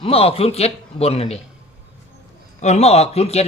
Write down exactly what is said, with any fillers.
มาออกศูนย์เจ็ดบนนั่นดิเออมาออกศูนย์เจ็ด